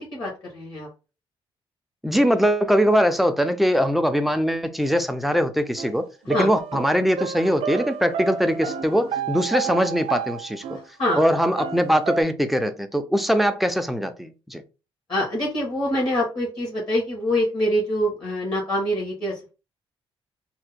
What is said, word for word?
की बात कर रहे हैं आप? जी, मतलब कभी-कभार ऐसा होता है ना कि हम लोग अभिमान में चीज़ें समझा रहे होते हैं किसी को, लेकिन हाँ, वो हमारे लिए तो सही होती है, लेकिन प्रैक्टिकल तरीके से वो दूसरे समझ नहीं पाते उस चीज़ को हाँ। और हम अपने बातों पे ही टिके रहते हैं। तो उस समय आप कैसे समझाती हैं? जी। अ, देखिए वो मैंने आपको एक चीज़ बताई कि वो एक मेरी जो अ, नाकामी रही थी अस